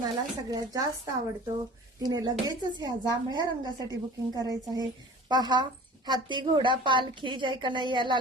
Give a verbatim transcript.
मला सगळ्यात जास्त आवडतो. तिने लगेचच ह्या जांभळ्या रंगासाठी बुकिंग करायचं आहे. पहा, हाती घोडा पालखी जय कन्हैया लाल